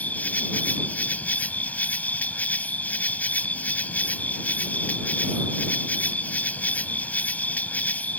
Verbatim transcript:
(no speech)